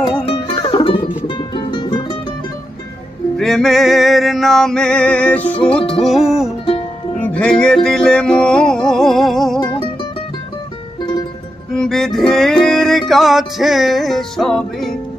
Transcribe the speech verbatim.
প্রেমের নামে শুধু ভেঙে দিলে মন, বিধির কাছে সবই